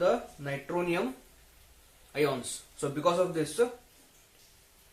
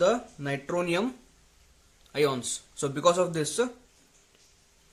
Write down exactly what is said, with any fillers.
the nitronium ions. So because of this,